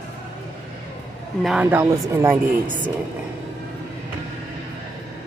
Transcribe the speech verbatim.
nine dollars and ninety-eight cents.